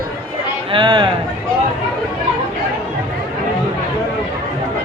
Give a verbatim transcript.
হ্যাঁ